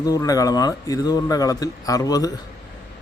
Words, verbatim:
ഇരുന്നൂറിൻ്റെ കളമാണ്. ഇരുന്നൂറിൻ്റെ കളത്തിൽ അറുപത്